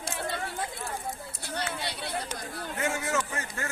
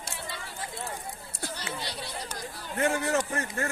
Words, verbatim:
Mira, mira,